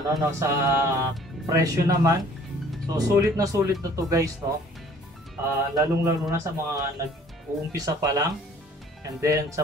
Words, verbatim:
Ano, no, sa presyo naman, so sulit na sulit na to guys, no. Uh, lalong lalo na sa mga nag-uumpisa pa lang, and then sa